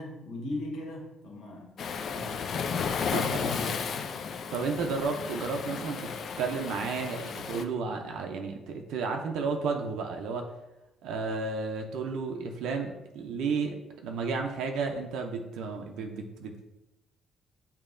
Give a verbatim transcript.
ودي ليه كده؟ طب ما طب انت جربت جربت مثلا تتكلم معاه، تقول له ع- ع- يعني ت- ت- عارف انت اللي هو تواجهه بقى، اللي هو آه تقول له يا فلان، ليه لما اجي اعمل حاجه انت بت بت بت